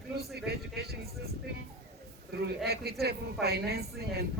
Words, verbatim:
inclusive education system through equitable financing and